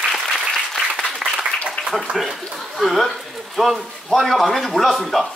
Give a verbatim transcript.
네. 전 호환이가 막내인 줄 몰랐습니다.